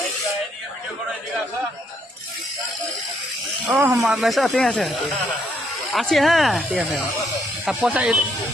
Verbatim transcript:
Oh, besok tuh ya sih. Asih ha, iya sih. Apa saya